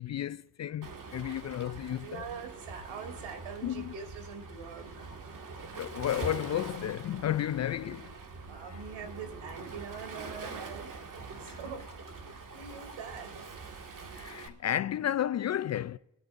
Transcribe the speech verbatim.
G P S thing. Maybe you can also use that. No, Sa- on Saturn, G P S doesn't work. What, what works there? How do you navigate? Uh, we have this antenna on our head, so we use that. Antennas on your head.